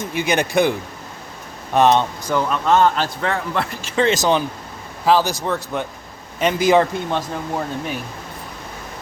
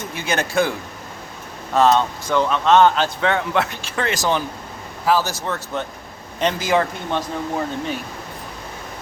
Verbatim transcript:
you get a code. Uh, so I'm, I, it's very, I'm very curious on how this works, but M B R P must know more than me.